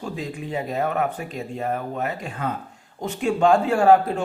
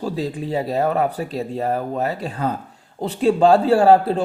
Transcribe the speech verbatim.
को देख लिया गया है और आपसे कह दिया हुआ है कि हाँ, उसके बाद भी अगर आपके